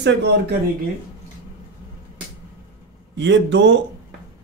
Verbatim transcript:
से गौर करेंगे, ये दो